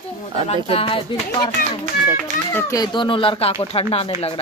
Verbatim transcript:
देखिए देखिए दोनों लड़का को ठंडा नहीं लग रहा।